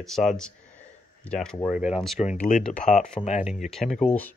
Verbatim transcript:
suds. You don't have to worry about unscrewing the lid apart from adding your chemicals.